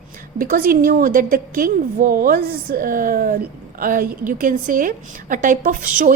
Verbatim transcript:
because he knew that the king was uh, uh, you can say a type of show